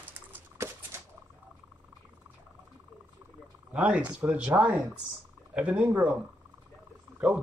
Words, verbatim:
Nice for the Giants. Evan Ingram.